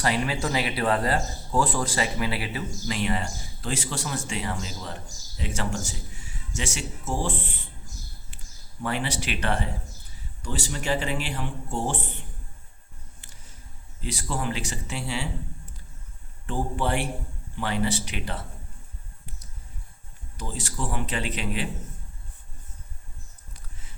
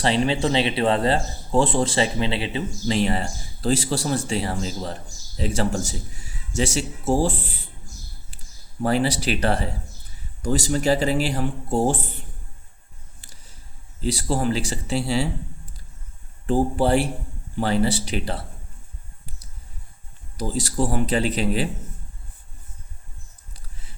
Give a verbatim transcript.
Sign में तो negative आ गया, कोस और सेक में नेगेटिव नहीं आया। तो इसको समझते हैं हम एक बार एग्जांपल से। जैसे कोस माइनस थीटा है, तो इसमें क्या करेंगे हम, कोस इसको हम लिख सकते हैं टू पाई माइनस थीटा। तो इसको हम क्या लिखेंगे,